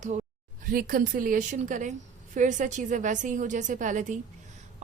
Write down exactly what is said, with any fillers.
थोड़ी रिकन्सिलिएशन करें, फिर से चीज़ें वैसे ही हो जैसे पहले थी।